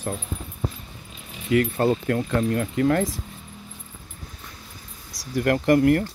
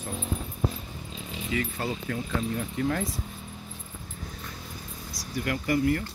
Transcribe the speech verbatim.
Pessoal, Diego falou que tem um caminho aqui, mas se tiver um caminho